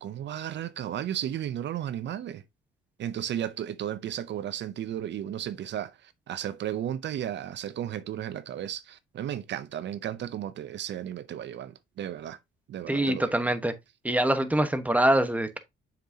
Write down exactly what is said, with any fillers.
¿cómo va a agarrar el caballo si ellos ignoran los animales? Entonces ya to- todo empieza a cobrar sentido y uno se empieza a hacer preguntas y a hacer conjeturas en la cabeza. A mí me encanta, me encanta cómo te- ese anime te va llevando, de verdad, de verdad te Sí, lo digo. totalmente. Y ya las últimas temporadas, eh,